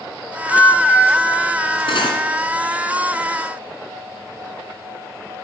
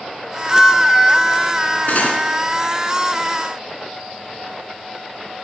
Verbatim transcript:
(no speech)